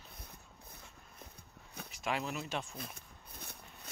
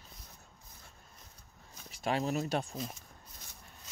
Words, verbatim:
Está emana muita fuma.